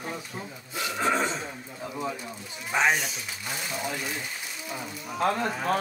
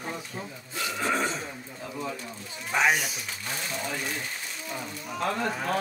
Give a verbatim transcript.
Vaya,